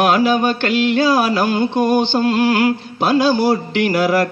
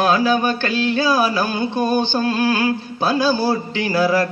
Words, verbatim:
మానవ కళ్యాణం కోసం పనమొడ్డిన